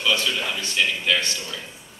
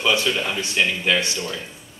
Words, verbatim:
closer to understanding their story.